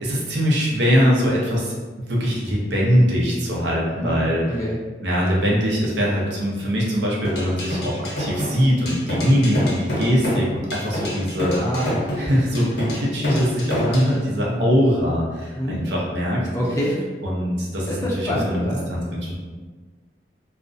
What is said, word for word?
ist es ziemlich schwer, so etwas wirklich lebendig zu halten, Ah, weil, okay. ja, lebendig es wäre halt zum für mich zum Beispiel, wenn man sich auch aktiv sieht und die Mimik und die Gestik und einfach so diese Ah. so wie kitschig es sich auch anhört, diese Aura Mhm. einfach merkt. Okay. Und das Das ist ist natürlich auf so 'nem spannend, ja. Distanzbildschirm